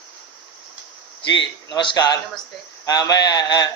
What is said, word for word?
जी नमस्कार। नमस्ते। आ, मैं